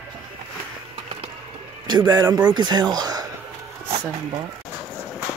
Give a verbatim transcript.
Too bad I'm broke as hell. Seven bucks.